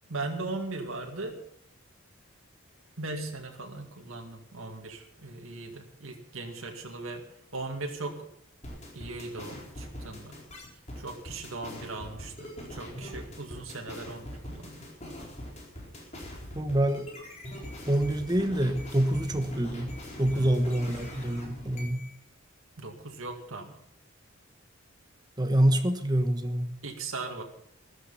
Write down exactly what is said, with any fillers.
Bende on bir vardı. beş sene falan kullandım. on bir e, iyiydi. İlk geniş açılı ve on bir çok iyiydi o çıktığında. Çok kişi de on bir almıştı. Çok kişi uzun seneler on bir kullandı. Ben on bir değil de dokuzu çok duydum. dokuz aldım hala kullanıyorum falan. dokuz yoktu ama. Ya, yanlış mı hatırlıyorum o zaman? X R var.